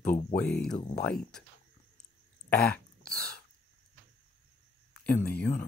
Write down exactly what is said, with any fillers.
the way light acts in the universe.